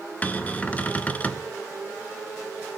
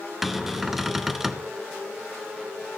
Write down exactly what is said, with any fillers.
(no speech)